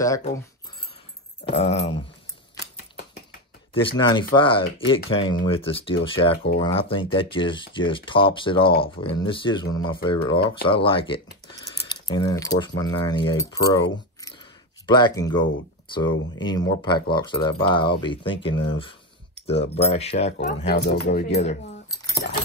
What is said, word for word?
tackle. Um, this ninety-five, it came with a steel shackle, and I think that just, just tops it off. And this is one of my favorite locks. I like it. And then, of course, my ninety-eight Pro. It's black and gold. So any more pack locks that I buy, I'll be thinking of the brass shackle and how they'll go together.